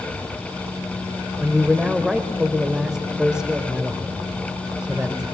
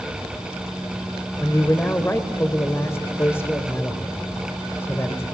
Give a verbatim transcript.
And we were now right over the last cloister of Melun, so that is